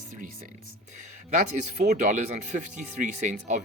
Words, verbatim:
three cents. That is four dollars and fifty-three cents of